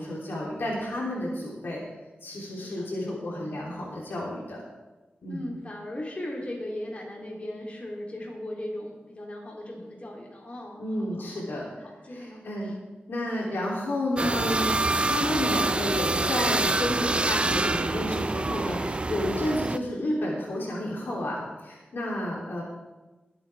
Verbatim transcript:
受教育，但他们的祖辈其实是接受过很良好的教育的。嗯，嗯。反而是这个爷爷奶奶那边是接受过这种比较良好的正统的教育的，哦，好嗯，好好，是的。好，接着呢？嗯，那然后呢，他们两个在申请大学里面认识之后呢，有一阵子就是日本投降以后啊，那，呃